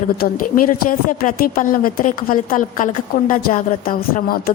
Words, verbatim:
జరుగుతుంది. మీరు చేసే ప్రతి పనుల వ్యతిరేక ఫలితాలు కలగకుండా జాగ్రత్త అవసరం అవుతుంది.